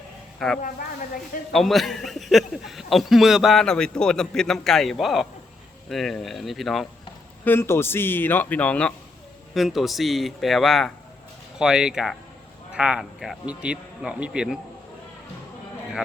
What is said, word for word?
ครับเอามือเอามือบ้านเอาไปโทษน้ำเพชรน้ำไก่บ่นี่นี่พี่น้องหื้นโตซีเนาะพี่น้องเนาะหื้นโตซีแปลว่าคอยกะท่านกะมีติดเนาะมีเปลี่ยน